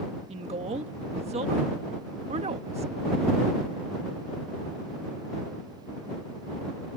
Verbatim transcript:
in gold, silver, or notes.